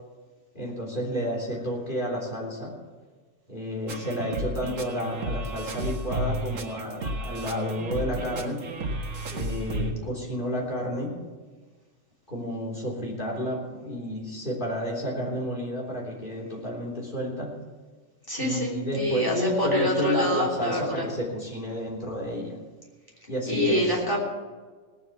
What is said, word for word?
entonces le da ese toque a la salsa. Eh, se la echo tanto a la, a la salsa licuada como a- al adobo de la carne. Eh, cocino la carne, como sofritarla y separar esa carne molida para que quede totalmente suelta. Sí, sí. Y Y después haces por le el echo otro la, la lado la salsa para verdura. que se cocine dentro de ella. Y así Y las es. cap